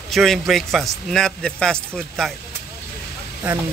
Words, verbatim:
during breakfast, not the fast food type. Um,